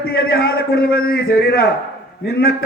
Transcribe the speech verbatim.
ದೇಹ ಕೊಡುವುದು ಶರೀರ ನಿನ್ನ